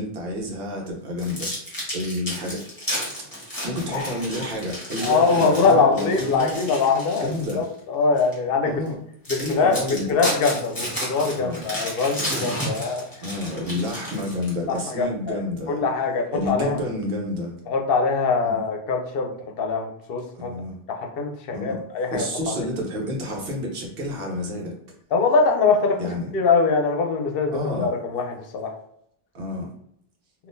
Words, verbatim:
انت عايزها تبقى جامده الحاجات ممكن تحطها من غير حاجه. اه هو بقى العصير العجينه لوحدها بالظبط. اه يعني عندك بالفراخ بالفراخ جامده بالخضار جامده الرز جامده اللحمه جامده الاسماك جامده كل حاجه تحط عليها جامده تحط عليها كاتشب تحط عليها صوص تحط حرفيا انت شغال اي حاجه. الصوص اللي انت بتحب انت حرفيا بتشكلها على مزاجك. اه والله ده احنا ما اختلفناش كتير قوي يعني. انا برضه المثال ده رقم واحد الصراحه. اه